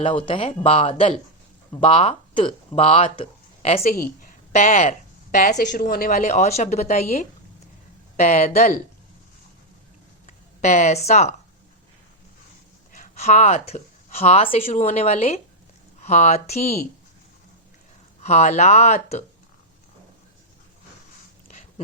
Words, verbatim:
होता है बादल, बात, बात। ऐसे ही पैर, पै से शुरू होने वाले और शब्द बताइए। पैदल, पैसा। हाथ, हा से शुरू होने वाले हाथी, हालात।